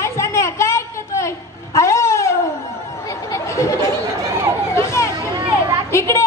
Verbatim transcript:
Sana kay katoy. Ayo. इकडे